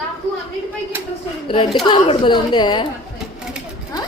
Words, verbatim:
Red colour కూడా బాగుంది.